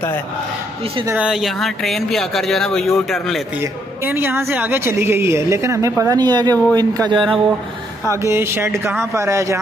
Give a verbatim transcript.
है। इसी तरह यहाँ ट्रेन भी आकर जो है ना वो यू टर्न लेती है। ट्रेन यहाँ से आगे चली गई है, लेकिन हमें पता नहीं है कि वो इनका जो है ना वो आगे शेड कहाँ पर है जहाँ